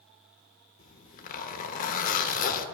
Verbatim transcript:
(no speech)